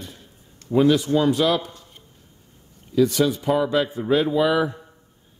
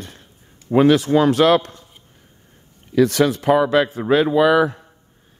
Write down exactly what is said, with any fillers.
when this warms up, it sends power back to the red wire,